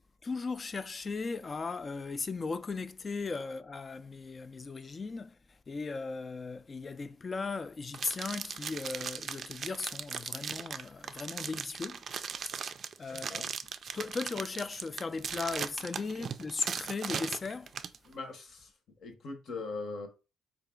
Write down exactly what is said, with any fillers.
toujours cherché à euh, essayer de me reconnecter euh, à mes, à mes origines. Et euh, et il y a des plats égyptiens qui, euh, je dois te dire, sont vraiment, euh, vraiment délicieux. Euh, toi, toi, tu recherches faire des plats euh, salés, euh, sucrés, des desserts? Bah, pff, écoute, euh,